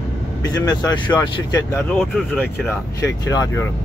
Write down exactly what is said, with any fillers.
Bizim mesela şu an şirketlerde otuz lira kira, şey kira diyorum.